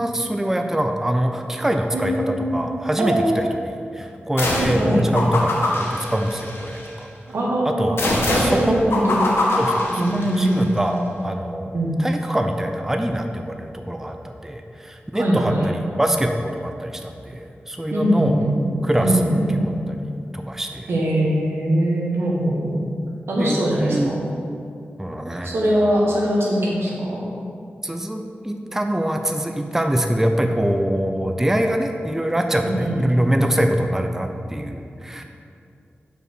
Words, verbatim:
はそれはやってなかった。あの機械の使い方とか、初めて来た人にこうやって持ち株とか使うんですよ、これとか。あとそこそこのジムがあの体育館みたいなアリーナって呼ばれるところがあったんで、ネット張ったりバスケのコートがあったりしたんで、そういうののクラス受け持ったりとかして。えー、楽しそうじゃないですか。うん、それはそれは続きましたか？続いたのは続いたんですけど、やっぱりこう出会いがねいろいろあっちゃうとね、いろいろ面倒くさいことになるなっていう